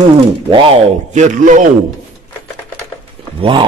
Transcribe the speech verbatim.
Wow, yellow. Wow.